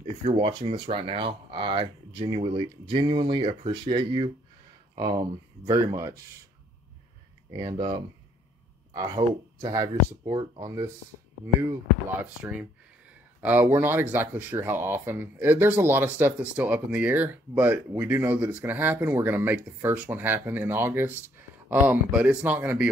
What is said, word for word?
if you're watching this right now, I genuinely, genuinely appreciate you um, very much. And um, I hope to have your support on this new live stream. Uh, we're not exactly sure how often. There's a lot of stuff that's still up in the air, but we do know that it's going to happen. We're going to make the first one happen in August. Um, but it's not going to be